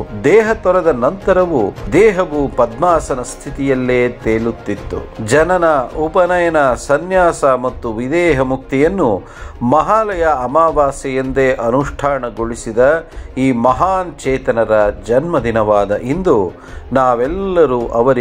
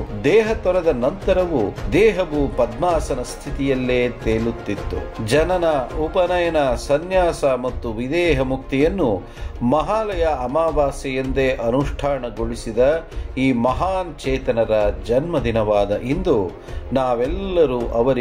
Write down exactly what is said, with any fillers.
ದೇಹ ತೊರೆದ ನಂತರವೂ ದೇಹವು ಪದ್ಮಾಸನ ಸ್ಥಿತಿಯಲ್ಲೇ ತೇಲುತ್ತಿತ್ತು. ಜನನ, ಉಪನಯನ, ಸನ್ಯಾಸ ಮತ್ತು ವಿದೇಹ ಮುಕ್ತಿಯನ್ನು ಮಹಾಲಯ ಅಮಾವಾಸ್ಯೆಯೆಂದೇ ಅನುಷ್ಠಾನಗೊಳಿಸಿದ ಈ ಮಹಾನ್ ಚೇತನರ ಜನ್ಮದಿನವಾದ ಇಂದು ನಾವೆಲ್ಲರೂ ಅವರಿಗೆ